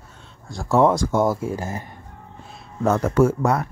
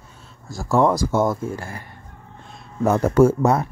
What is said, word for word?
สกอสกอกี่ได้เราแต่เปิดบ้าน